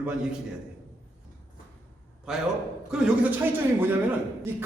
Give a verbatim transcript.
골반이 이렇게 돼야 돼요. 봐요. 그럼 여기서 차이점이 뭐냐면은 이